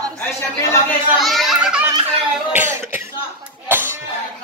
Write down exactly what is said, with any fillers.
Ay, siya lagay sa